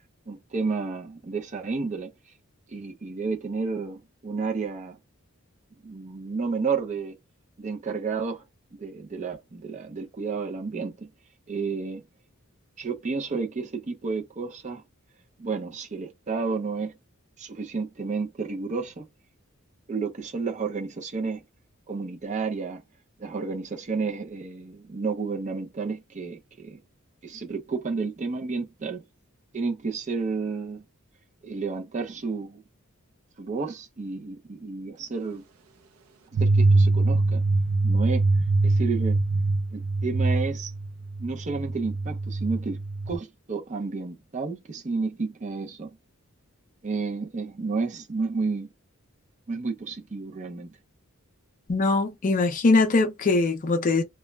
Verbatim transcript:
un tema de esa índole y, y debe tener un área no menor de, de encargados de, de la, de la, del cuidado del ambiente. Eh, yo pienso de que ese tipo de cosas, bueno, si el Estado no es suficientemente riguroso, lo que son las organizaciones comunitarias, las organizaciones eh, no gubernamentales que, que, que se preocupan del tema ambiental, tienen que ser eh, levantar su, su voz y, y, y hacer, hacer que esto se conozca. No es, es decir, el, el tema es no solamente el impacto, sino que el costo ambiental que significa eso. Eh, eh, no es, no es muy, no es muy positivo realmente. No, imagínate que, como te